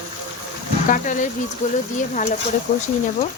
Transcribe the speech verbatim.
কাঁঠালের বীজগুলো দিয়ে ভালো করে কষিয়ে নেব।